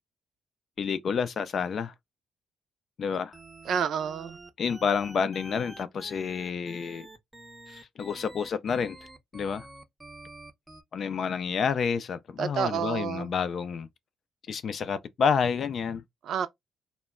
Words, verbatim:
Pelikula sa sala, 'di ba? Oo. Ayun parang bonding na rin tapos, eh, nag-usap-usap na rin, 'di ba? Ano yung mga nangyayari sa trabaho, 'di ba, yung mga Totoo. bagong tsismis sa kapitbahay, ganyan. Ah